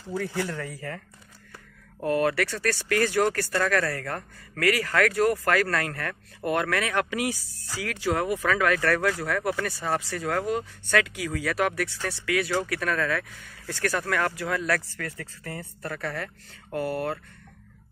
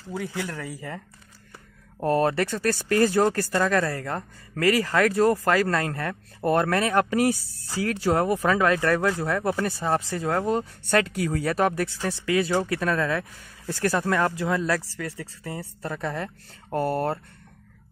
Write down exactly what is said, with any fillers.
पूरी हिल रही है। और देख सकते हैं स्पेस जो किस तरह का रहेगा। मेरी हाइट जो फाइव नाइन है और मैंने अपनी सीट जो है वो फ्रंट वाले ड्राइवर जो है वो अपने हिसाब से जो है वो सेट की हुई है। तो आप देख सकते हैं स्पेस जो है कितना रह रहा है। इसके साथ में आप जो है लेग स्पेस देख सकते हैं इस तरह का है। और